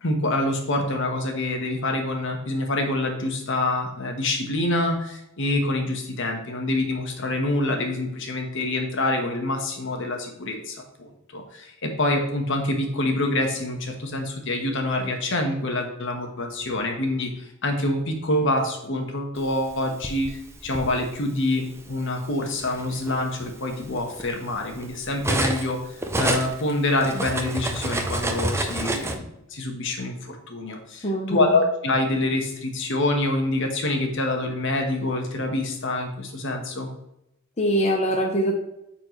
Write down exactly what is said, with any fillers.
Comunque a lo sport è una cosa che devi fare con bisogna fare con la giusta, ehm, disciplina e con i giusti tempi. Non devi dimostrare nulla, devi semplicemente rientrare con il massimo della sicurezza, appunto. E poi, appunto, anche piccoli progressi in un certo senso ti aiutano a riaccendere quella la motivazione, quindi anche un piccolo passo contro oggi, diciamo, vale più di una corsa, uno slancio che poi ti può fermare. Quindi è sempre meglio, ehm, ponderare bene le decisioni quando si si subisce un infortunio. Tu ad Mh-mh. oggi hai delle restrizioni o indicazioni che ti ha dato il medico, il terapista in questo senso? Sì, allora ti do